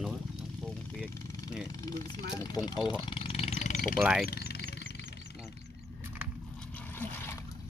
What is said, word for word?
nó phun biệt nè phun ô phục lại